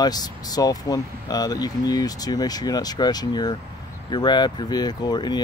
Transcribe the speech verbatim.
Nice soft one uh, that you can use to make sure you're not scratching your your wrap, your vehicle, or any